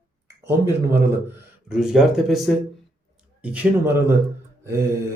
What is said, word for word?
on bir numaralı Rüzgar Tepesi, iki numaralı e,